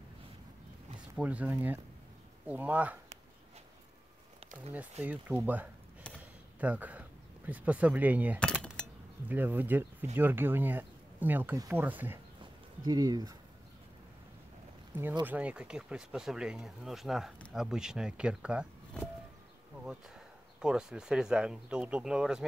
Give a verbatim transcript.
Использование ума вместо ютуба. Так, приспособление для выдергивания мелкой поросли деревьев. Не нужно никаких приспособлений. Нужна обычная кирка. Вот. Поросль срезаем до удобного размера.